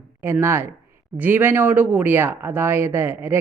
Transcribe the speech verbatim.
എന്നാൽ ജീവനോടുകൂടിയ, അതായത്